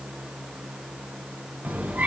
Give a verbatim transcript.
(no speech)